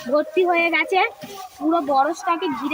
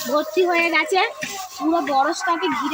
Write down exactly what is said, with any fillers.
ভর্তি হয়ে গেছে, পুরো বরসটাকে ঘিরে